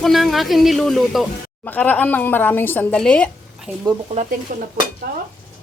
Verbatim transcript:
Ito na ang aking niluluto. Makaraan ng maraming sandali. Ay, bubuklatin ko na po ito.